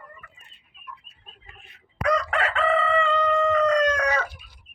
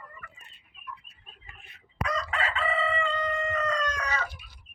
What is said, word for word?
(no speech)